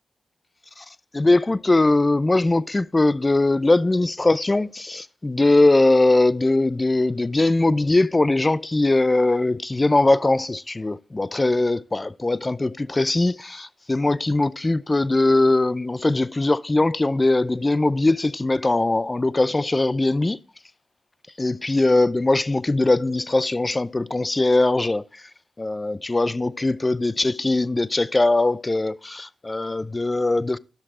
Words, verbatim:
Eh bien, écoute, euh, moi je m'occupe de, de l'administration de, euh, de, de, de biens immobiliers pour les gens qui, euh, qui viennent en vacances, si tu veux. Bon, très, ouais, pour être un peu plus précis, c'est moi qui m'occupe de... En fait, j'ai plusieurs clients qui ont des, des biens immobiliers, tu sais, qui mettent en, en location sur Airbnb. Et puis, euh, ben, moi, je m'occupe de l'administration, je fais un peu le concierge. Euh, tu vois, je m'occupe des check-in, des check-out, euh, euh, de, de